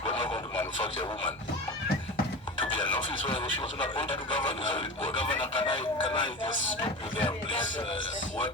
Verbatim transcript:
was not going to manufacture a woman to be an office where she was not appointed to govern. Governor, can I, can I just stop you there, please? Uh, what